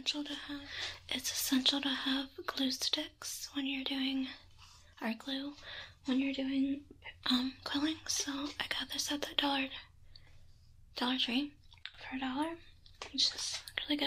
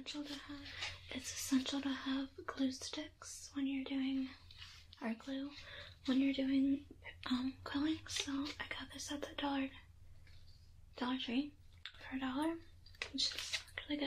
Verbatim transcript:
essential to have, it's essential to have glue sticks when you're doing art glue, when you're doing um, quilling. So I got this at the Dollar Dollar Tree for a dollar. It's just really good.